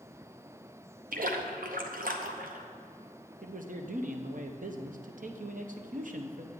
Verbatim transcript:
It was their duty in the way of business to take you in execution for the